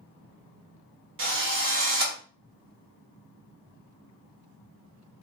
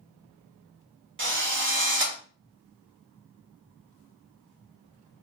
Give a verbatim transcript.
(no speech)